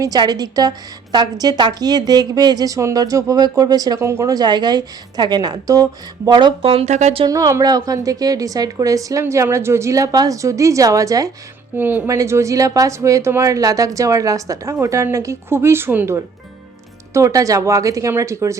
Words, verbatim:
আমি চারিদিকটা তাক যে তাকিয়ে দেখবে যে সৌন্দর্য উপভোগ করবে সেরকম কোনো জায়গায় থাকে না। তো বরফ কম থাকার জন্য আমরা ওখান থেকে ডিসাইড করে এসেছিলাম যে আমরা জজিলা পাস যদি যাওয়া যায়, মানে জজিলা পাস হয়ে তোমার লাদাখ যাওয়ার রাস্তাটা ওটা নাকি খুবই সুন্দর, তো ওটা যাবো, আগে থেকে আমরা ঠিক করেছি।